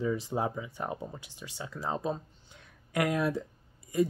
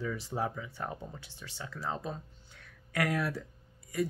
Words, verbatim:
Labyrinth album, which is their second album. And it